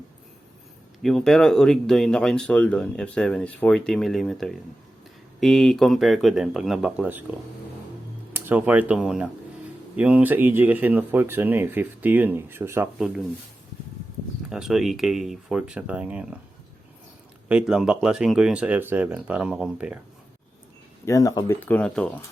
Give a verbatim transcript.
Yung pero Origdoy naka-install doon, F seven is forty millimeter yun. I-compare ko din pag nabaklas ko. So far ito muna. Yung sa E J kasi na forks, ano eh, fifty yun eh. So sakto dun. So E K forks na tayo ngayon. Wait lang, baklasin ko yung sa F seven para ma-compare. Yan, nakabit ko na to.